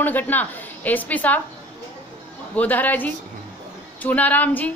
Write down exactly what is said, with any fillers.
घटना एसपी साहब गोधारा जी, चूनाराम जी,